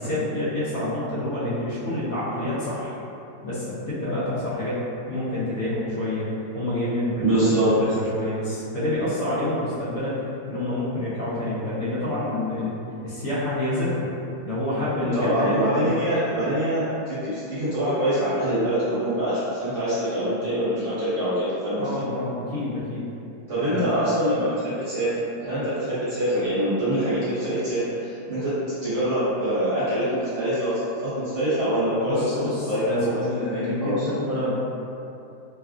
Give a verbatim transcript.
سياسات بيحصل عندهم تجربة لأن مش كل العقليات صح، بس بتبدأ بقى تحصل حاجات ممكن تضايقهم شوية، وهم جايين من من بيئة بالظبط. مختلفة شوية، بس فده بيأثر عليهم مستقبلا إن هم ممكن يرجعوا تاني أو لا، لأن طبعا ال- ال- السياحة هي لو هو حب طبعا. الحياة. وبعدين هي بعدين هي دي, دي, دي تنطبق كويس على اهل البلد كلهم بقى، شوف اذا انت عايز ترجع لهم تاني ولا مش ناوي ترجع وكده، فاهم اه قصدي؟ اه اكيد اكيد. طب انت انا اصلا لما بتحب تسافر، هل انت بتحب تسافر يعني من ضمن الحاجات اللي بتخليك تسافر ان انت ت- تجرب آه، اكلات مختلفة وثقافات مختلفة، ولا مجرد بص مثلا انت بص طالع لو تتفسح في مكان الاماكن دي وخلاص؟ متوفرة